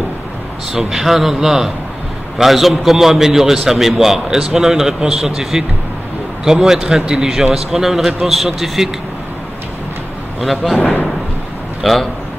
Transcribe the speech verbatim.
Subhanallah. Par exemple, comment améliorer sa mémoire? Est-ce qu'on a une réponse scientifique? Comment être intelligent? Est-ce qu'on a une réponse scientifique? On n'a pas. Hein?